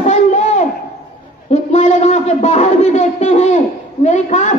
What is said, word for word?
लोग मालेगांव के बाहर भी देखते हैं। मेरी खास